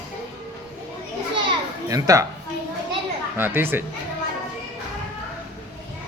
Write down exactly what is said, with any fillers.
ఎంత తీసేయి.